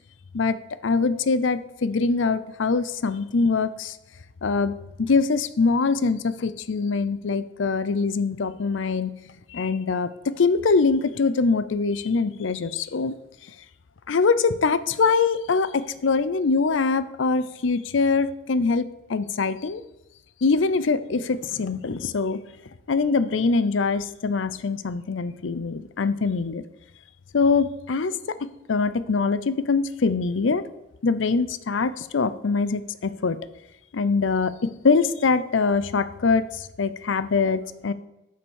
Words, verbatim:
But I would say that figuring out how something works uh, gives a small sense of achievement, like uh, releasing dopamine and uh, the chemical linked to the motivation and pleasure. So I would say that's why uh, exploring a new app or future can help exciting, even if it, if it's simple. So I think the brain enjoys the mastering something unfamiliar. unfamiliar. So as the uh, technology becomes familiar, the brain starts to optimize its effort, and uh, it builds that uh, shortcuts like habits and